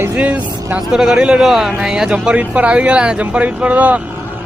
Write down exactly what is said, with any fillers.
નાસ્તો તો કરી લીધો અને અહીંયા જમ્પર બીચ પર આવી ગયેલા અને જમ્પર બીચ પર તો